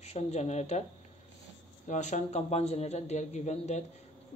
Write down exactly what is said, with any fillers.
Generator, Gaussian compound generator, they are given that